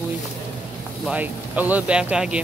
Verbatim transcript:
like a little bit after I get